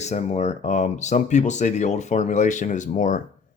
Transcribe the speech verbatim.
similar. Um, some people say the old formulation is more